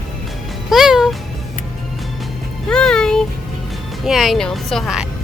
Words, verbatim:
Blue. Hi. Yeah, I know. So hot.